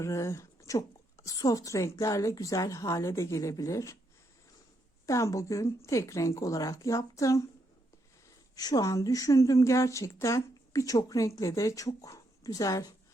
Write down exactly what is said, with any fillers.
Çok soft renklerle güzel hale de gelebilir. Ben bugün tek renk olarak yaptım. Şu an düşündüm, gerçekten birçok renkle de çok güzel